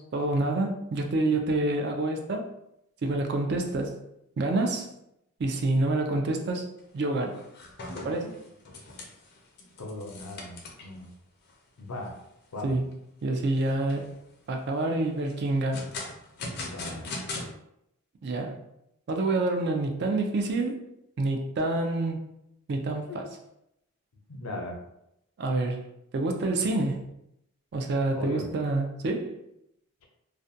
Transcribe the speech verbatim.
Todo o nada. Yo te, yo te hago esta. Si me la contestas, ganas. Y si no me la contestas, yo gano. ¿Te parece? Todo o nada. Va. Va. Sí. Y así ya acabar y ver quién gana. Ya. No te voy a dar una ni tan difícil ni tan ni tan fácil. Nada. A ver, ¿te gusta el cine? O sea, ¿te gusta? ¿Sí?